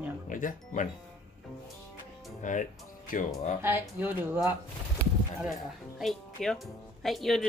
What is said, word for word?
おいで、マニ。はい、今日は。はい、夜は。あれだ。はい、いくよ。はい、夜。